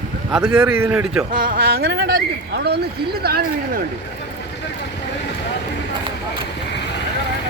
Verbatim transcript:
അത് കയറി ഇതിനടിച്ചോ? അങ്ങനെ കണ്ടായിരിക്കും. അവിടെ ഒന്ന് ചില്ല് താഴെ വീഴുന്ന കണ്ടി.